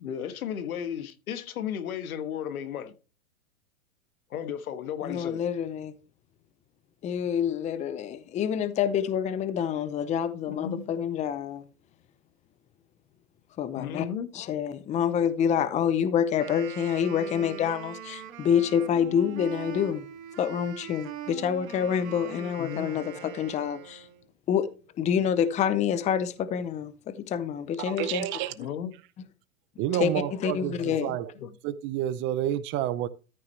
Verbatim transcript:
Yeah, there's too many ways. It's too many ways in the world to make money. I don't give a fuck what nobody no, says. Literally. You literally. Even if that bitch working at McDonald's, a job is a motherfucking job. Fuck about mm-hmm. that shit. Motherfuckers be like, oh, you work at Burger King or you work at McDonald's. Bitch, if I do, then I do. Fuck wrong with you? Bitch, I work at Rainbow and I work mm-hmm. at another fucking job. What, do you know the economy is hard as fuck right now? Fuck you talking about, bitch? Anything? Mm-hmm. You know, take anything you can get. Like fifty years old, they ain't trying to work